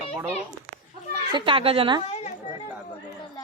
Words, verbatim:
से कागज ना